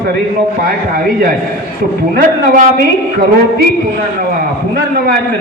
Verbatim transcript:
શરીરનો પાઠ આવી જાય તો પુનર્નવામી કરોતિ પુનર્નવા પુનર્નવા એટલે